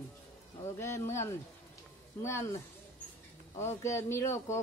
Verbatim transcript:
ok mượm mượm ok milo